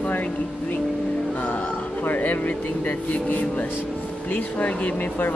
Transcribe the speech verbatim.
Forgive me uh, for everything that you gave us. Please forgive me for